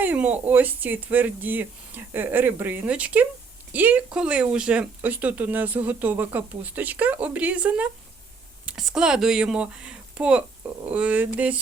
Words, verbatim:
ось ці тверді ребриночки. І коли вже ось тут у нас готова капусточка обрізана, складуємо по десь